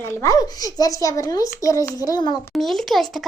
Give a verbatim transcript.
Наливаю. Зараз я вернусь і розіграю молоко. Мільки ось така